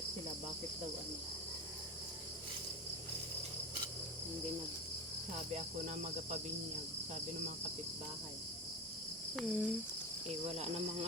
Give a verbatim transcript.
sila bakit daw ano. Hindi nagsabi ako na magapabinyag. Sabi ng mga kapitbahay. Mm. Eh wala namang